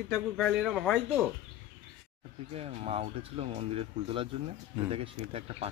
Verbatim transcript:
ঠাকুর ফেলে এরকম হয় তো থেকে মা উঠেছিল মন্দিরে ফুল তোলার জন্য, এটাকে সেটা একটা